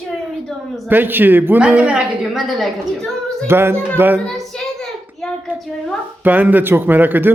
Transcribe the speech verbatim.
videomuza. Peki bunu... Ben de merak ediyorum. Ben de like atıyorum. Videomuza ben, ben... şey de like atıyorum. Ben de çok merak ediyorum.